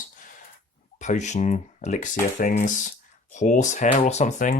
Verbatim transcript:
potion elixir things. Horsehair or something.